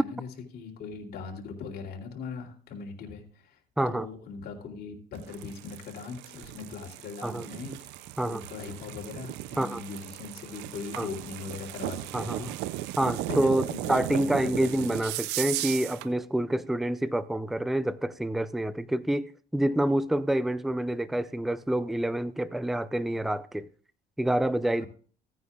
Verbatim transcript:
है ना, जैसे कि कोई डांस ग्रुप वगैरह है ना तुम्हारा कम्युनिटी में, हाँ तो हाँ उनका कोई पंद्रह बीस मिनट का डांस, उसमें क्लासिकल हाँ हाँ डांस नहीं, हाँ और हाँ थोड़ा हिप हॉप वगैरह, हाँ हाँ उसमें म्यूजिशियन से भी कोई हाँ ओपनिंग वगैरह करवा हाँ सकते हाँ हैं। हाँ, तो स्टार्टिंग का एंगेजिंग बना सकते हैं कि अपने स्कूल के स्टूडेंट्स ही परफॉर्म कर रहे हैं जब तक सिंगर्स नहीं आते, क्योंकि जितना मोस्ट ऑफ द इवेंट्स में मैंने देखा है सिंगर्स लोग इलेवन के पहले आते नहीं है रात के ग्यारह बजाई।